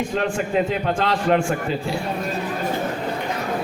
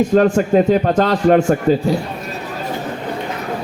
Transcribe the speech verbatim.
लड़ सकते थे, पचास लड़ सकते थे।